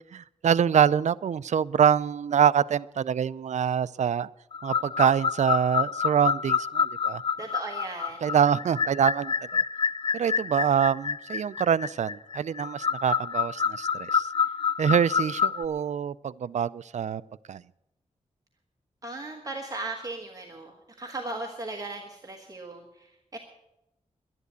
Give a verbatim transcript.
Lalong-lalo na kung sobrang nakaka-tempt talaga yung mga sa mga pagkain sa surroundings mo, 'di ba? Totoo yan. Kailangan kailangan mo talaga. Pero ito ba, um, sa iyong karanasan, alin ang mas nakakabawas ng stress, ehersisyo o pagbabago sa pagkain? Ah, para sa akin yung ano, nakakabawas talaga ng stress yung